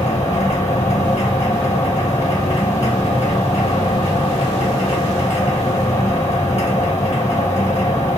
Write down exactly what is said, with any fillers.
(no speech)